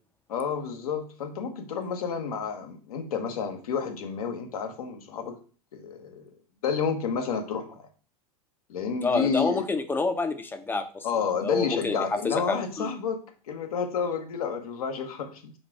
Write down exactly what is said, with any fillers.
اه بالظبط. فانت ممكن تروح مثلا مع، انت مثلا في واحد جيماوي انت عارفه من صحابك، آه، ده اللي ممكن مثلا تروح معاه، لان آه، ده هو دي، ممكن يكون هو بقى اللي بيشجّعك أصلًا، اه ده ده اللي هو ممكن اللي يشجعك. انما بيحفّزك على واحد صاحبك، كلمة واحد صاحبك دي لا ما تنفعش خالص.